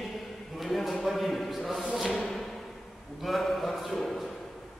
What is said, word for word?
двойным нападением. То есть расходный удар локтем.